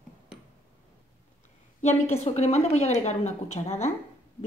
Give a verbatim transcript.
Y a mi queso crema le voy a agregar una cucharada